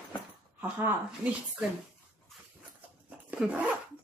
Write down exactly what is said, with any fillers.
Haha, nichts drin. Hm.